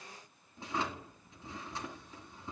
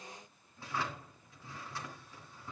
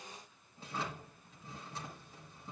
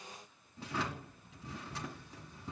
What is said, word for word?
(no speech)